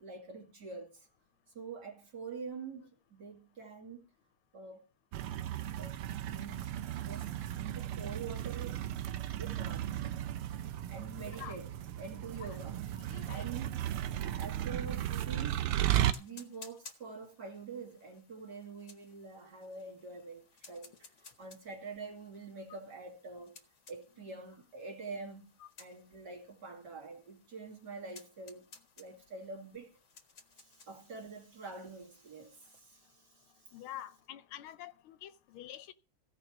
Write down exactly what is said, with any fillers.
like rituals. So at four a m they can uh, uh, means just drink a cold water in morning and meditate and do yoga. And as soon as we works for five days and two days we will uh, have an enjoyment. Like on Saturday we will make up at uh, eight p m eight a m and like a panda, and it changed my lifestyle lifestyle a bit after the traveling experience. Yeah, and another thing is relation.